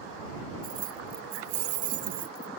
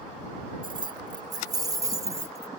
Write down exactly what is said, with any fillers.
(no speech)